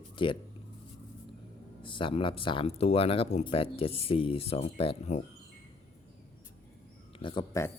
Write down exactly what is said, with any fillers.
เจ็ดสำหรับสามตัวนะครับผมแปด เจ็ด สี่ สอง แปด หกแล้วก็แปด